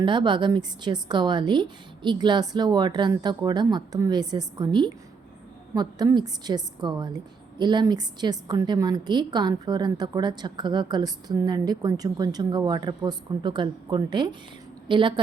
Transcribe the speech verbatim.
బాగా మిక్స్ చేసుకోవాలి. ఈ గ్లాసులో వాటర్ అంతా కూడా మొత్తం వేసేసుకొని మొత్తం మిక్స్ చేసుకోవాలి. ఇలా మిక్స్ చేసుకుంటే మనకి కార్న్ఫ్లోర్ అంతా కూడా చక్కగా కలుస్తుందండి. కొంచెం కొంచెంగా వాటర్ పోసుకుంటూ కలుపుకుంటే ఇలా